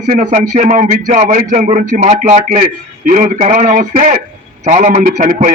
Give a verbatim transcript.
సంక్షేమం విద్య వైద్యం గురించి మాట్లాడలే. ఈ రోజు కరోనా వస్తే చాలా మంది చనిపోయారు.